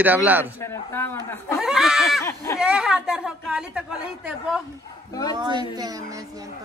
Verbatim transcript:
¿Quiere hablar? Déjate, Rocalito, con el vos. No, es que me siento